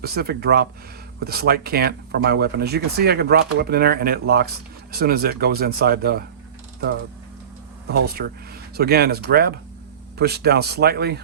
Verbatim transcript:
specific drop with a slight cant for my weapon. As you can see, I can drop the weapon in there and it locks as soon as it goes inside the, the, the holster. So again, it's grab, push down slightly